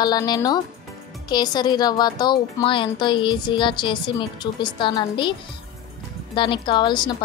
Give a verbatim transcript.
అలా నేను కేసరి రవ్వతో ఉప్మా ఎంతో ఈజీగా చేసి మీకు చూపిస్తానండి. దానికి కావాల్సిన